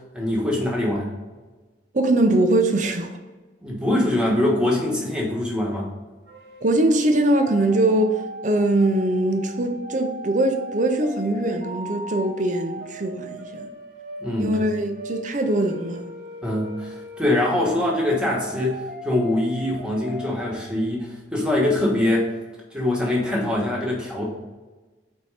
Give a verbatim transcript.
呃你会去哪里玩？我可能不会出去。你不会出去玩，比如说国庆七天也不出去玩吗？国庆七天的话，可能就嗯出就不会不会去很远，可能就周边去玩一下，因嗯为这太多人了。嗯，对。然后说到这个假期，这种五一、黄金周还有十一，就说到一个特别，就是我想跟你探讨一下这个调